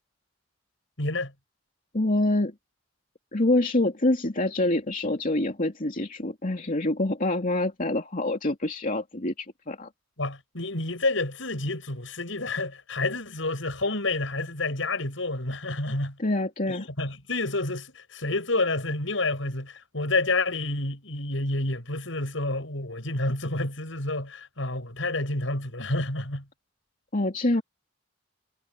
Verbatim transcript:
你呢？我如果是我自己在这里的时候，就也会自己煮，但是如果我爸妈在的话，我就不需要自己煮饭了。哇，你你这个自己煮，实际上还是说是 homemade 还是在家里做的嘛？对啊，对啊，至于说是谁做的是另外一回事。我在家里也也也不是说我我经常做，只是说啊、我太太经常煮了。哦，这样。